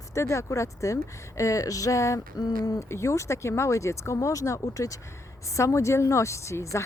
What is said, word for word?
wtedy akurat tym, że już takie małe dziecko można uczyć samodzielności,